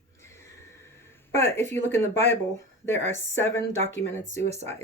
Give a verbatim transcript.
But if you look in the Bible, there are seven documented suicides.